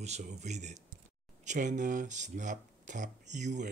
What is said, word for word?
无所谓的。China Snap Top U